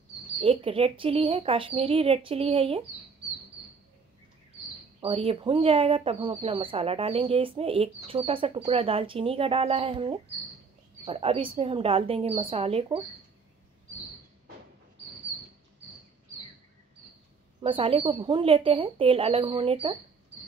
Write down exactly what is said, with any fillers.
एक red chilli है, Kashmiri red chilli है ये, और ये भुन जाएगा तब हम अपना मसाला डालेंगे। इसमें एक छोटा सा टुकड़ा दालचीनी का डाला है हमने, और अब इसमें हम डाल देंगे मसाले को। मसाले को भून लेते हैं तेल अलग होने तक।